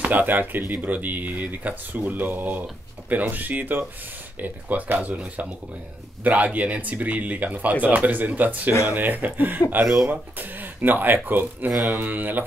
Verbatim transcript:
Date anche il libro di, di Cazzullo appena uscito, e nel qual caso noi siamo come Draghi e Nancy Brilli che hanno fatto esatto. la presentazione a Roma. No, ecco, um, la